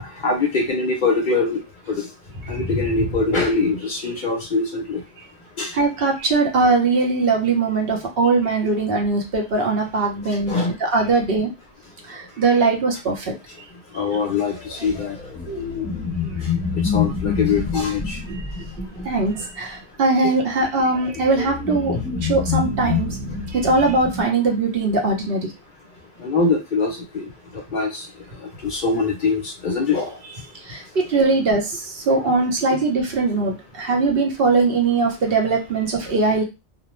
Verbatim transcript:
Have you taken any particular Have you taken any particularly interesting shots recently? I captured a really lovely moment of an old man reading a newspaper on a park bench the other day. The light was perfect. Oh, I'd like to see that. It sounds like a beautiful image. Thanks. I, ha- um, I will have to show sometimes. It's all about finding the beauty in the ordinary. I love that philosophy. It applies uh, to so many things, doesn't it? It really does. So, on slightly different note, have you been following any of the developments of A I?